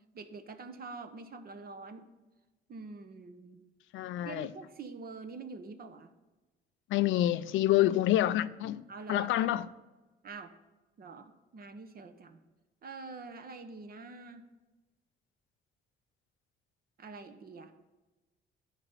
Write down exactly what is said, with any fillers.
เด็กๆก็ต้องชอบไม่ชอบร้อนๆอืมใชเอ๊ะแล้วพว่กซีเวอร์นี่มันอยู่นี่เปล่าวะไม่มีซีเวิลด์อยู่กรุงเทพหรอกค่ะเอาเหรอพารากอนเปล่าอ้าวเหรองานนี่เชยจังเออแล้วอะไรดีนะอะไรอีกดีอะ